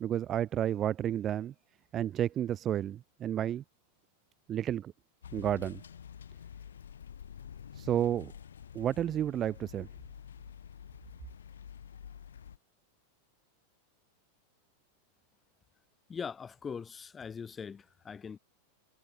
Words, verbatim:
because I try watering them and checking the soil in my little g- garden. So, what else you would like to say? Yeah, of course, as you said, I can